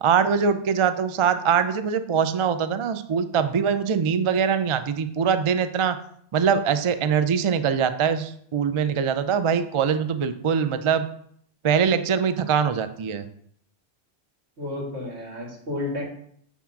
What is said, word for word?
आठ बजे उठ के जाता हूँ, सात आठ बजे मुझे पहुँचना होता था ना स्कूल, तब भी भाई मुझे नींद वगैरह नहीं आती थी। पूरा दिन इतना मतलब ऐसे एनर्जी से निकल जाता है, स्कूल में निकल जाता था। भाई कॉलेज में तो बिल्कुल मतलब पहले लेक्चर में ही थकान हो जाती है। वो तो है यार, स्कूल टाइम